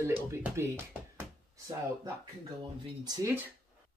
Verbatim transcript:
a little bit big, so that can go on Vinted.